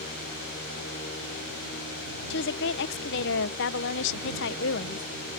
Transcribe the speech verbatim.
It was a great excavator of Babylonish and Hittite ruins.